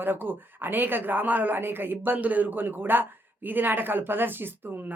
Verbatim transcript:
వరకు అనేక గ్రామాలలో అనేక ఇబ్బందులు ఎదుర్కొని కూడా వీధి నాటకాలు ప్రదర్శిస్తూ ఉన్నారు.